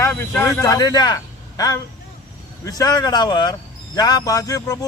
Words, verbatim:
या विशाळगडावर ह्या विशाळगडावर ज्या बाजी प्रभू